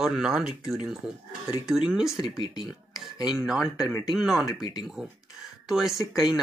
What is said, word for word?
और non recurring हो। Recurring means repeating, यानी नॉन टर्मिनेटिंग, नॉन रिपीटिंग हो। तो ऐसे कई